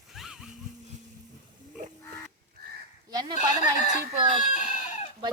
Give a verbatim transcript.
எண்ணெய் பதம் ஆயிடுச்சு. இப்போ